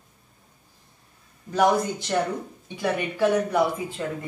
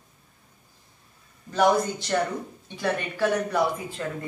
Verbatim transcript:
Blouse ఇచ్చారు, ఇట్లా red colour blouse ఇచ్చారు.